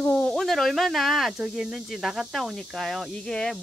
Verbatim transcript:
오늘 얼마나 저기 했는지 나갔다 오니까요. 이게